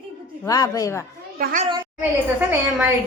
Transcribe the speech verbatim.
વાહ ભાઈ વાહ. તો હારું પહેલે તો છે ને મારી